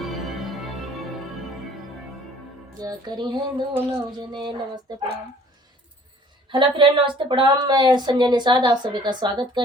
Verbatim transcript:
करी हैं दोनों जने। नमस्ते प्रणाम। हेलो फ्रेंड, नमस्ते प्रणाम। मैं संजय निषाद आप सभी का स्वागत कर